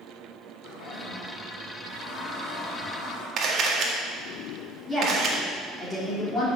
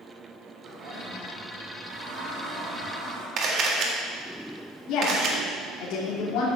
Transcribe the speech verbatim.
Yes, I did hit the one.